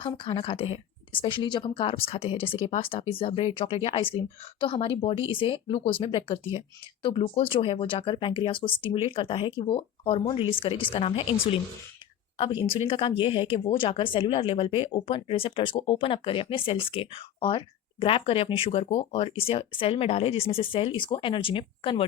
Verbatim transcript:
हम खाना खाते हैं, स्पेशली जब हम कार्ब्स खाते हैं जैसे कि पास्ता, पिज़्ज़ा, ब्रेड, चॉकलेट या आइसक्रीम, तो हमारी बॉडी इसे ग्लूकोज में ब्रेक करती है। तो ग्लूकोज जो है वो जाकर पैंक्रियाज को स्टिमुलेट करता है कि वो हार्मोन रिलीज़ करे जिसका नाम है इंसुलिन। अब इंसुलिन का काम ये है कि वो जाकर सेलुलर लेवल पे ओपन रिसेप्टर्स को ओपन अप करे अपने सेल्स के और ग्रैब करे अपनी शुगर को और इसे सेल में डाले, जिसमें से सेल इसको एनर्जी में कन्वर्ट